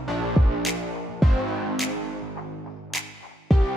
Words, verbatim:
(no speech)